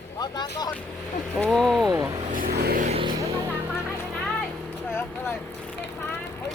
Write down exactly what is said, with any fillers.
เอาตังค์ก่อนโอ้แล้วมาหลังมาให้ไม่ได้เท่าไหร่ครับเท่าไหร่เจ็ดบาท